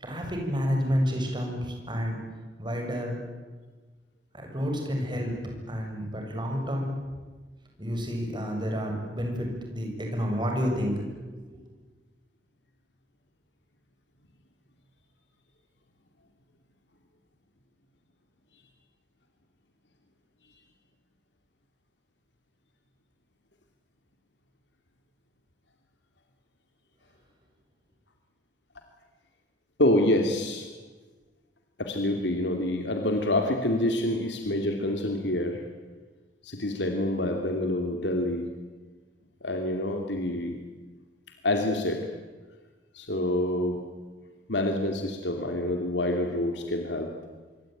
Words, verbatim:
Traffic management systems and wider uh, roads can help, and but long term, you see, uh, there are benefit the economy. What do you think? Oh, yes, absolutely. You know, the urban traffic congestion is major concern here. Cities like Mumbai, Bengaluru, Delhi, and you know the as you said, so management system and you know the wider roads can help.